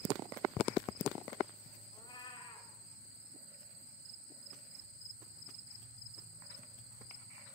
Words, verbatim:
(no speech)